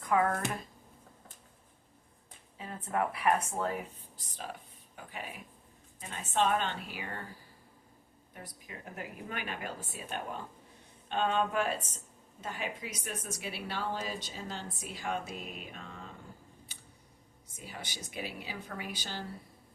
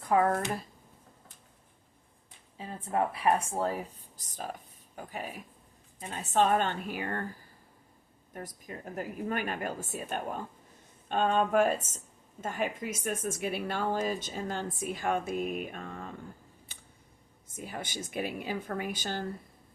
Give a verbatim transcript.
card, and it's about past life stuff, okay? And I saw it on here. There's you might not be able to see it that well, uh, but the High Priestess is getting knowledge, and then see how the um, see how she's getting information.